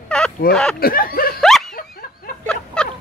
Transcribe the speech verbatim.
What?